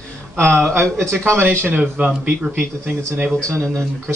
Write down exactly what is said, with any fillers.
Uh, I, it's a combination of um, beat repeat, the thing that's in Ableton, and then Chris